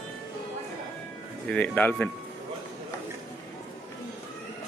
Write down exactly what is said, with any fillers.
ఇది డాల్ఫిన్.